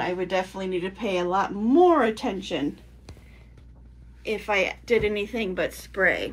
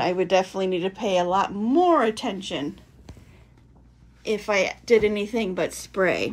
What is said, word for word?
I would definitely need to pay a lot more attention if I did anything but spray.